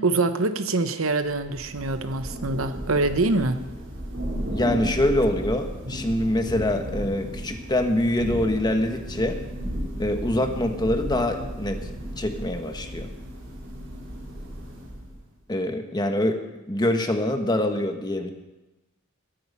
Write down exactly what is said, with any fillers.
uzaklık için işe yaradığını düşünüyordum aslında. Öyle değil mi? Yani şöyle oluyor. Şimdi mesela e, küçükten büyüğe doğru ilerledikçe e, uzak noktaları daha net çekmeye başlıyor. E, yani o görüş alanı daralıyor diyelim.